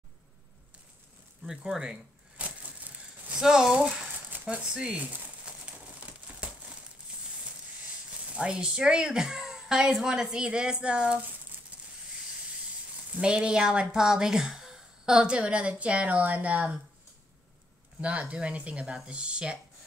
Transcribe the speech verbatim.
I'm recording. So, let's see. Are you sure you guys want to see this, though? Maybe y'all would probably go to another channel and, um, not do anything about this shit.